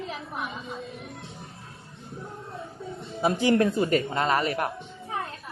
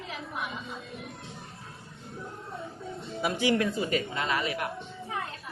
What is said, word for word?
น้ำจิ้มเป็นสูตรเด็ดของทางร้านเลยเปล่า